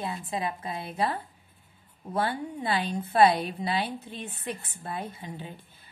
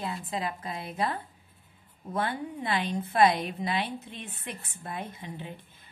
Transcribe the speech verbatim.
Answer आपका आएगा one nine five nine three six by hundred.